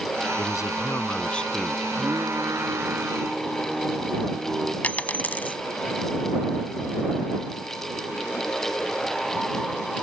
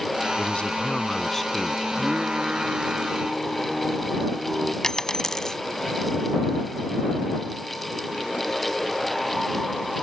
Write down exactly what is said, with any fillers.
It is a paramount state.